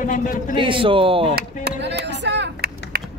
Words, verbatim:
Piso.